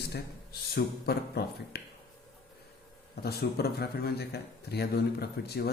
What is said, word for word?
Step super profit. आता super profit म्हणजे काय, तर ह्या दोन्ही प्रॉफिटची